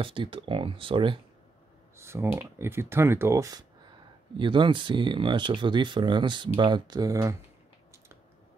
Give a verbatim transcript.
left it on, sorry. So if you turn it off, you don't see much of a difference, but uh,